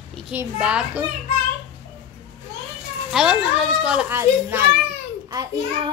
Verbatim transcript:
He came back. I was in another school at night. At,